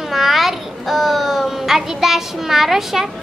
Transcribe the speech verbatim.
Mari, um, Adidas și Maroșat.